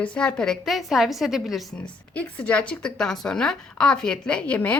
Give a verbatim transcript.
serperek de servis edebilirsiniz. İlk sıcağı çıktıktan sonra afiyetle yemeğe